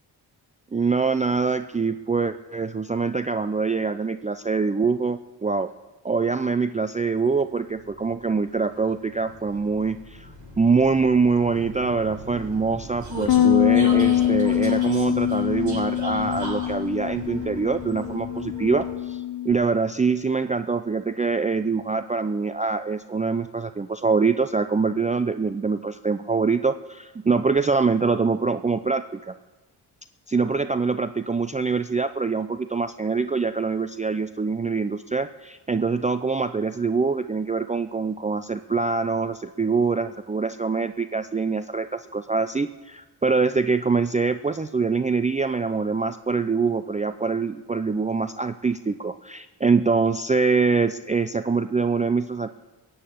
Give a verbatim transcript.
No, nada, aquí pues justamente acabando de llegar de mi clase de dibujo, wow, hoy amé mi clase de dibujo porque fue como que muy terapéutica, fue muy, muy, muy, muy bonita, la verdad fue hermosa, pues pude, este, era como tratar de dibujar a, a lo que había en tu interior de una forma positiva y la verdad sí, sí me encantó, fíjate que eh, dibujar para mí ah, es uno de mis pasatiempos favoritos, se ha convertido en de, de, de mi pasatiempo favorito, no porque solamente lo tomo pro- como práctica sino porque también lo practico mucho en la universidad, pero ya un poquito más genérico, ya que en la universidad yo estudio ingeniería industrial, entonces tengo como materias de dibujo que tienen que ver con, con, con hacer planos, hacer figuras, hacer figuras geométricas, líneas rectas y cosas así, pero desde que comencé pues a estudiar la ingeniería me enamoré más por el dibujo, pero ya por el, por el dibujo más artístico, entonces eh, se ha convertido en uno de mis pasatiempos